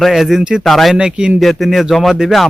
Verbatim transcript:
Agency তারাই নাকি ইন্ডিয়াতে নিয়ে জমা দিবে।